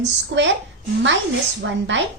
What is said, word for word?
square minus one by